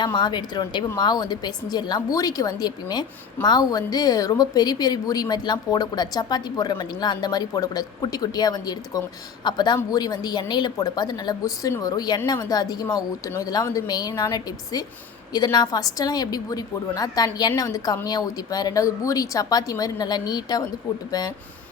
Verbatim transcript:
மாவு எடுத்துகிட்டு வந்துட்டு இப்போ மாவு வந்து பிசைஞ்சிடலாம். பூரிக்கு வந்து எப்பயுமே மாவு வந்து ரொம்ப பெரிய பெரிய பூரி மாதிரிலாம் போடக்கூடாது. சப்பாத்தி போடுற மாதிரிங்களா அந்த மாதிரி போடக்கூடாது. குட்டி குட்டியாக வந்து எடுத்துக்கோங்க. அப்போ தான் பூரி வந்து எண்ணெயில் போடப்போ அது நல்லா புஷ்ஷுன்னு வரும். எண்ணெய் வந்து அதிகமாக ஊற்றணும். இதெல்லாம் வந்து மெயினான டிப்ஸு. இதை நான் ஃபஸ்ட்டெல்லாம் எப்படி பூரி போடுவேன்னா தன் எண்ணெய் வந்து கம்மியாக ஊற்றிப்பேன். ரெண்டாவது பூரி சப்பாத்தி மாதிரி நல்லா நீட்டாக வந்து போட்டுப்பேன்.